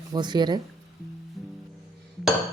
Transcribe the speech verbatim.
atmosphere